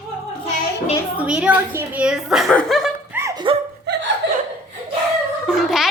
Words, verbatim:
Okay, next video clip is